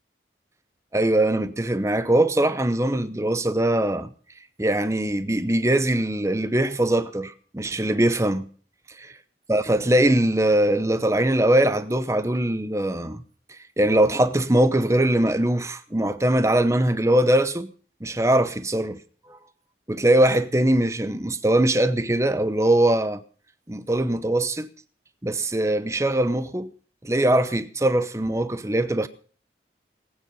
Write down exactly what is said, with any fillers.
ايوه انا متفق معاك. هو بصراحه نظام الدراسه ده يعني بي- بيجازي اللي بيحفظ اكتر مش اللي بيفهم. ف- فتلاقي ال- اللي طالعين الاوائل على الدفعه دول، آه، يعني لو اتحط في موقف غير اللي مألوف ومعتمد على المنهج اللي هو درسه مش هيعرف يتصرف. وتلاقي واحد تاني مش مستواه مش قد كده، او اللي هو طالب متوسط بس آه، بيشغل مخه، تلاقيه يعرف يتصرف في المواقف اللي هي بتبقى.